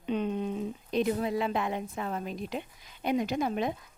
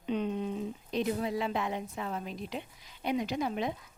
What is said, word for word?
എരിവും എല്ലാം ബാലൻസ് ആവാൻ വേണ്ടിയിട്ട്. എന്നിട്ട് നമ്മൾ